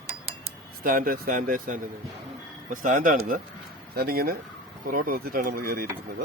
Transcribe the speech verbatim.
Stand stand stand അപ്പോൾ സ്റ്റാൻഡാണിത്. സ്റ്റാൻഡിങ്ങിന് പുറകോട്ട് വെച്ചിട്ടാണ് നമ്മൾ കയറിയിരിക്കുന്നത്.